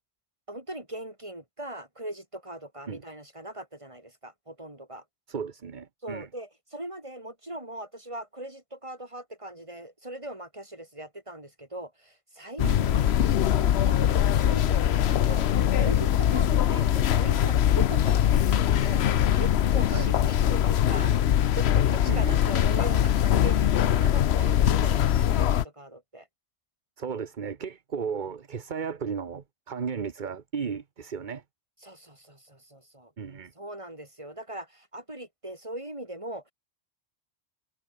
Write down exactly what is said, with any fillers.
あ、ほんとに現金かクレジットカードかうん。みたいなしかなかったじゃないですか、ほとんどが。そうですね。うそう、ん。で、それまでもちろんもう私はクレジットカード派って感じで、それでも、ま、キャッシュレスでやってたんですけど、最近はもうもうちょっと、もうね、ね、最近っていうかもう最近はもう結構な額っていうか、どこに確かにそのような関係値になってたりするじゃないですか、クレジットカードって。そうですね、結構決済アプリの還元率がいいですよね。そうそうそうそうそうそう。うんうん。そうなんですよ。だからアプリってそういう意味でも